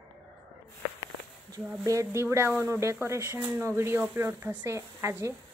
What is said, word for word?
जो आ बे दीवડાઓનું ડેકોરેશનનો video upload થશે આજે।